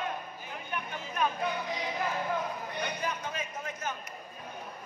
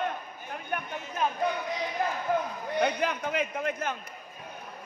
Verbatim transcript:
Tawid lang, tawid lang. Tawid lang, tawid, tawid lang.